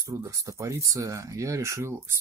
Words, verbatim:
трудно растопориться, я решил